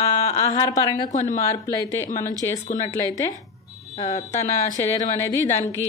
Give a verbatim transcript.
ఆహార పరంగా కొన్ని మార్పులు అయితే మనం చేసుకున్నట్లయితే తన శరీరం అనేది దానికి